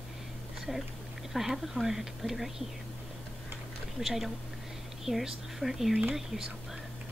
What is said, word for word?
So if I have a card, I can put it right here, which I don't. Here's the front area. Here's all the